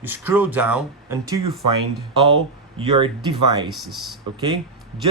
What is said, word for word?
You scroll down until you find all your devices, okay?